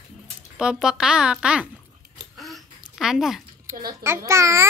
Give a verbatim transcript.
पप्पा कहाँ कहाँ आंधा